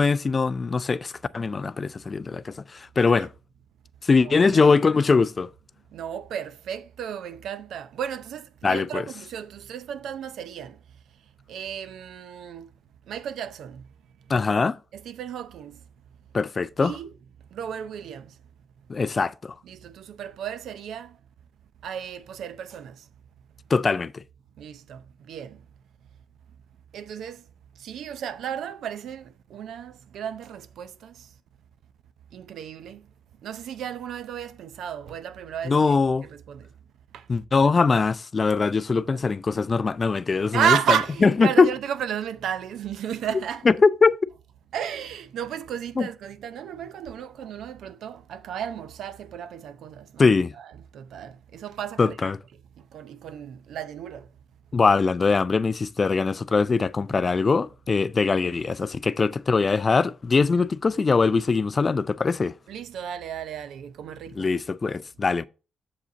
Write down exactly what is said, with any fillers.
es y no, no sé, es que también me da una pereza salir de la casa. Pero bueno, si vienes yo voy con mucho gusto. No, perfecto, me encanta. Bueno, entonces, Dale llegando a la pues. conclusión, tus tres fantasmas serían em, Michael Jackson, Ajá, Stephen Hawking perfecto. y Robert Williams. Exacto. Listo, tu superpoder sería eh, poseer personas. Totalmente. Listo, bien. Entonces, sí, o sea, la verdad me parecen unas grandes respuestas. Increíble. No sé si ya alguna vez lo habías pensado o es la primera vez que, que No, respondes. no jamás. La verdad, yo suelo pensar en cosas normales. No, mentiras, no me gustan. Bueno, yo no tengo problemas mentales. No, pues cositas, cositas. No, normal cuando uno, cuando uno de pronto acaba de almorzar se pone a pensar cosas, ¿no? Sí, Total, total. Eso pasa con el total. hambre y con, y con la llenura. Bueno, hablando de hambre, me hiciste dar ganas otra vez de ir a comprar algo eh, de galerías. Así que creo que te voy a dejar diez minuticos y ya vuelvo y seguimos hablando, ¿te parece? Listo, dale, dale, dale, que comas rico. Listo, pues, dale.